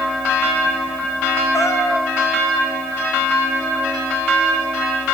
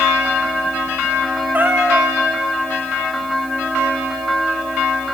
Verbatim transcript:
(no speech)